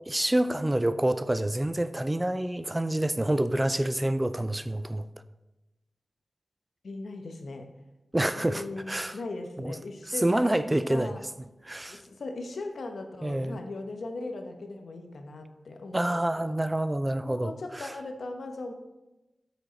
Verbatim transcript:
一週間の旅行とかじゃ全然足りない感じですね。本当ブラジル全部を楽しもうと思ったら。もう住まないといけないですね。ええ。ああ、なるほど、なるほど。